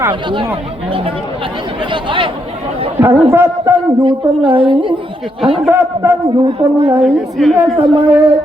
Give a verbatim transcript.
ถังพัดตั้งอยู่ตรงไหนถังพัดตั้งอยู่ตรงไหนที่แม่สมัย